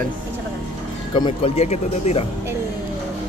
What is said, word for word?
¿Cómo el día que tú te tiras? El...